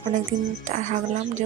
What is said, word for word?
অনেকদিন থাকলাম যে